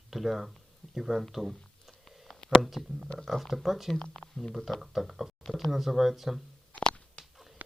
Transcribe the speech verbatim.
для івенту автопаті, ніби так, так, автопаті називається.